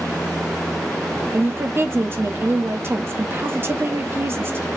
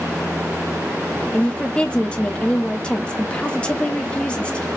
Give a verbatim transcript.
And he forbids me to make any more attempts, and positively refuses to.